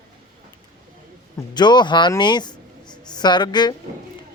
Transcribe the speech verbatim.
जो हानि सर्ग